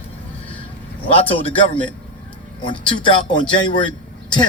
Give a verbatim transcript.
Well, I told the government on two thousand on January tenth